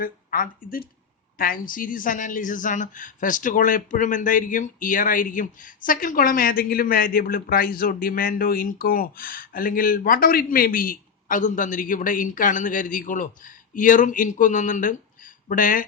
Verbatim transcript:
ഇത് time series analysis ആണ്. First column എപ്പോഴും എന്തായിരിക്കും? ഇയർ ആയിരിക്കും. സെക്കൻഡ് കോളം ഏതെങ്കിലും വേരിയബിൾ, പ്രൈസോ ഡിമാൻഡോ ഇൻകമോ അല്ലെങ്കിൽ what ever it may be അതും തന്നിരിക്കും. ഇവിടെ ഇൻകാണെന്ന് കരുതിക്കോളൂ. ഇയറും ഇൻകവും തന്നിട്ടുണ്ട്. ഇവിടെ